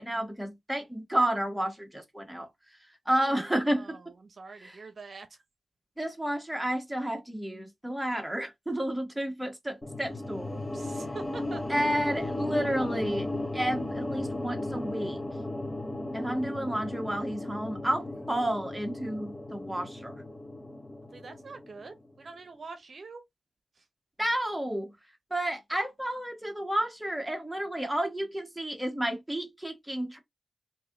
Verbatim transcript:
now because thank God our washer just went out. Um, oh, I'm sorry to hear that. This washer, I still have to use the ladder, the little two-foot step, step stool. And literally, every, at least once a week, if I'm doing laundry while he's home, I'll fall into the washer. See, that's not good. We don't need to wash you. No, but I fall into the washer, and literally all you can see is my feet kicking,